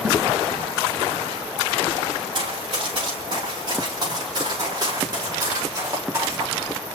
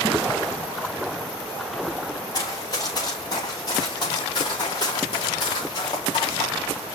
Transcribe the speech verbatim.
(no speech)